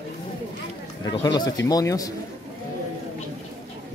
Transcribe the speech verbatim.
Recoger los testimonios.